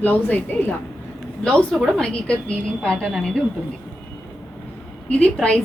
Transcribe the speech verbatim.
Blouse అయితే ఇలా, బ్లౌజ్లో కూడా మనకి ఇక్కత్ వీవింగ్ ప్యాటర్న్ అనేది ఉంటుంది. ఇది ప్రైస్